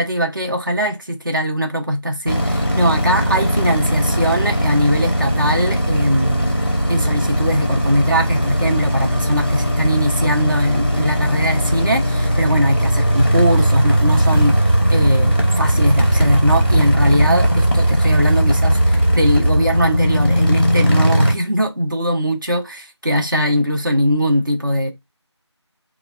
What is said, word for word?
Que ojalá existiera alguna propuesta así. No, acá hay financiación a nivel estatal en, en solicitudes de cortometrajes, por ejemplo, para personas que se están iniciando en, en la carrera de cine, pero bueno, hay que hacer concursos, no, no son eh, fáciles de acceder, ¿no? Y en realidad, esto te estoy hablando quizás del gobierno anterior, en este nuevo gobierno dudo mucho que haya incluso ningún tipo de